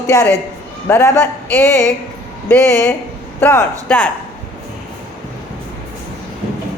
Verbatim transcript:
ત્યારે બરાબર. એક બે ત્રણ સ્ટાર્ટ.